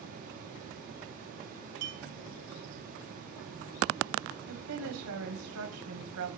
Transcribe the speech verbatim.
And finish our instruction from